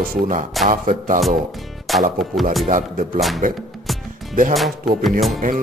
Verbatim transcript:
Ozuna ha afectado a la popularidad de Plan B? Déjanos tu opinión en